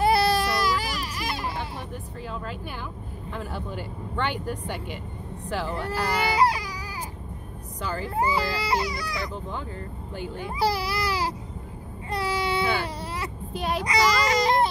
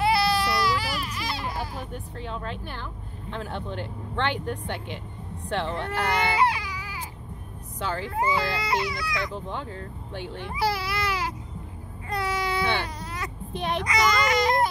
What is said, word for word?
So we're going to upload this for y'all right now. I'm going to upload it right this second. So, uh, sorry for being a terrible vlogger lately. Huh. Yeah, I